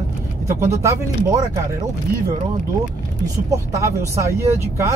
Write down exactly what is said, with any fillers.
Então quando eu tava indo embora, cara, era horrível, era uma dor insuportável. Eu saía de casa